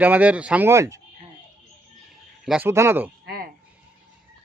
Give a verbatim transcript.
এটা আমাদের শ্যামগঞ্জ, হ্যাঁ দাসপুর থানা তো, হ্যাঁ